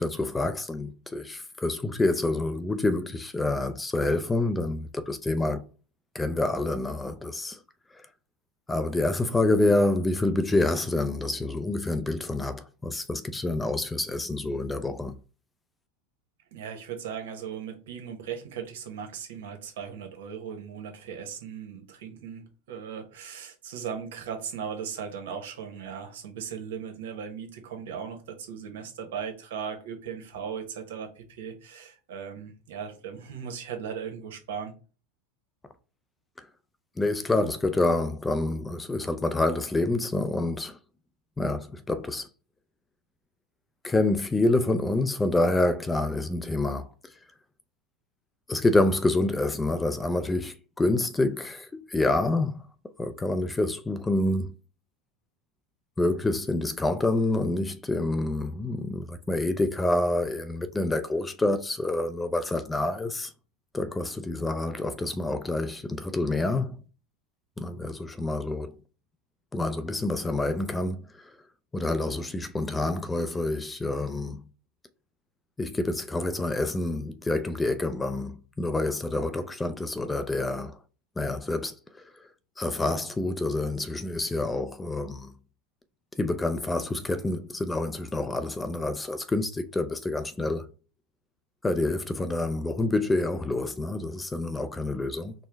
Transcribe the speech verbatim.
dazu fragst und ich versuche dir jetzt also so gut wie möglich, äh, zu helfen, denn ich glaube, das Thema kennen wir alle, ne? Das aber die erste Frage wäre: Wie viel Budget hast du denn, dass ich so ungefähr 'n Bild von habe? Was was gibst du denn aus fürs Essen so in der Woche? Ja, ich würde sagen, also mit Biegen und Brechen könnte ich so maximal zweihundert Euro im Monat für Essen, Trinken, äh, zusammenkratzen, aber das ist halt dann auch schon, ja, so ein bisschen Limit, ne, weil Miete kommt ja auch noch dazu, Semesterbeitrag, Ö P N V et cetera pp. Ähm, ja, da muss ich halt leider irgendwo sparen. Ne, ist klar, das gehört ja dann es ist halt mal Teil des Lebens, ne, und na ja, ich glaube, das kennen viele von uns, von daher klar, ist 'n Thema. Es geht ja ums Gesundessen, ne? Da ist einmal natürlich günstig, ja, äh, kann man natürlich versuchen, möglichst in Discountern und nicht im, sage mal, Edeka in mitten in der Großstadt, äh, nur weil's halt nah ist. Da kostet die Sache halt öfters mal auch gleich 'n Drittel mehr, ne? Wäre so schon mal so wo man so 'n bisschen was vermeiden kann oder halt auch so die Spontankäufe. Ich, ähm ich gebe jetzt kaufe jetzt mal Essen direkt um die Ecke, ähm, nur weil jetzt da der Hotdog-Stand ist oder der na ja, selbst, äh, Fastfood, also inzwischen ist ja auch, ähm die bekannten Fastfood-Ketten sind auch inzwischen auch alles andere als als günstig. Da bist du ganz schnell, ja, die Hälfte von deinem Wochenbudget auch los, ne? Das ist ja nun auch keine Lösung.